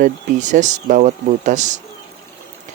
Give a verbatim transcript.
one hundred pieces bawat butas.